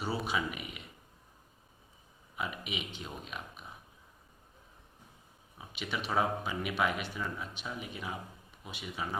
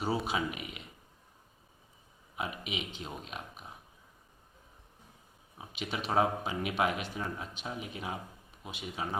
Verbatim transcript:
ध्रुवखंड है ये, और एक ये हो गया आपका। अब चित्र थोड़ा बन नहीं पाएगा इस तरह अच्छा, लेकिन आप कोशिश करना